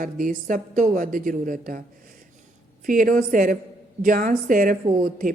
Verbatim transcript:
ਦੀ ਸਭ ਤੋਂ ਵੱਧ ਜ਼ਰੂਰਤ ਆ। ਫਿਰ ਉਹ ਸਿਰਫ ਜਾਂ ਸਿਰਫ ਉਹ ਉੱਥੇ